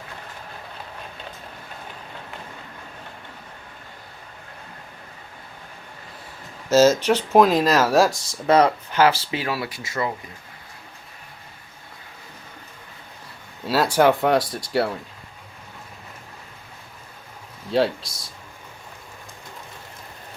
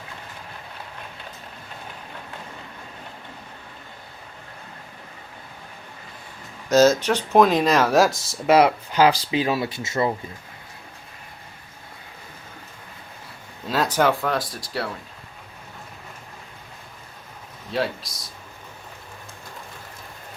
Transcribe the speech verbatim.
Uh, just pointing out, that's about half speed on the control here. And that's how fast it's going. Yikes.